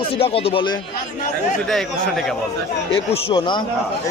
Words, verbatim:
কত বলে? একুশশো টাকা বলে। একুশশো না?